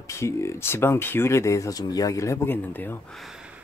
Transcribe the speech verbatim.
비, 지방 비율에 대해서 좀 이야기를 해보겠는데요.